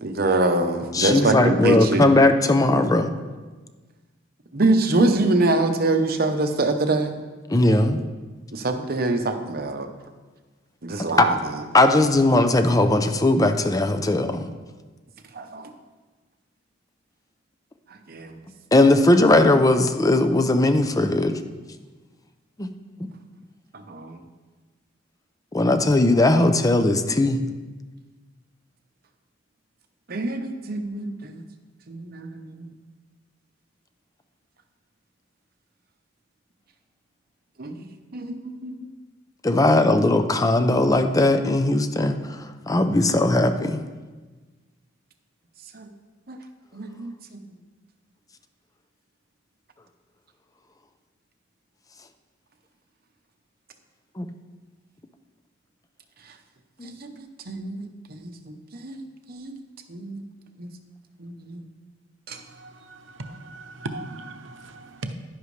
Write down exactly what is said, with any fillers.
Girl, she's like, like well, come back tomorrow. Bitch, was you in that hotel you showed us the other day? Yeah. So what the hell are you talking about? Just lying. I, I just didn't want to take a whole bunch of food back to that hotel. I guess. And the refrigerator was was a mini fridge. Uh-huh. When I tell you that hotel is tea. If I had a little condo like that in Houston, I would be so happy.